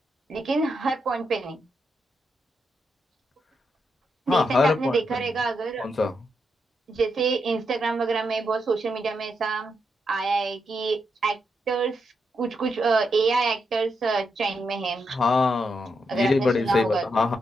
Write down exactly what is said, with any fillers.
लेकिन हर पॉइंट पे नहीं। हाँ रिसेंट हर आपने पॉइंट देखा पे नहीं। रहेगा अगर, कौन सा? जैसे इंस्टाग्राम वगैरह में, बहुत सोशल मीडिया में ऐसा आया है कि एक्टर्स, कुछ कुछ एआई एक्टर्स चैन में है, हाँ अगर ये आपने बड़ी सुना सही होगा बात है। तो। हाँ हाँ।